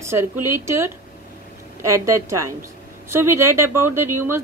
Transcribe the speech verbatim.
circulated at that time. So we read about the rumors